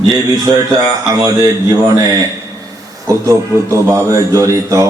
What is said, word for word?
যে বিষয়টা আমাদের জীবনে ওতপ্রোতভাবে জড়িত